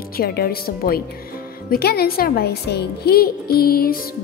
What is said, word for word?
Here there is a boy. We can answer by saying he is